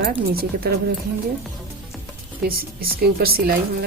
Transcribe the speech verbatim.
नीचे की तरफ रखेंगे, फिर इसके ऊपर सिलाई हम